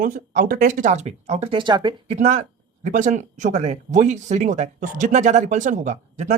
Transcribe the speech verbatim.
Outer test charge पे outer test charge पे कितना रिपल्शन शो कर रहे हैं, वही शील्डिंग होता है। तो जितना ज़्यादा रिपल्शन होगा, जितना